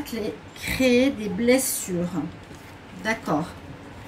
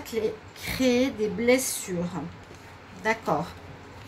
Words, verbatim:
créer des blessures. D'accord.